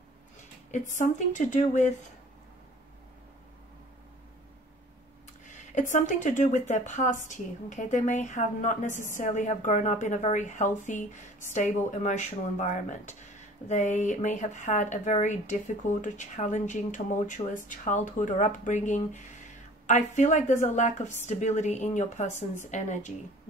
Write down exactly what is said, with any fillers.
It's something to do with, it's something to do with their past here, okay? They may have not necessarily have grown up in a very healthy, stable, emotional environment. They may have had a very difficult or challenging, tumultuous childhood or upbringing. I feel like there's a lack of stability in your person's energy,